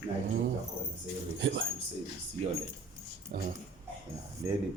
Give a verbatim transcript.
na itakuwa na sasa siole. Ah, leo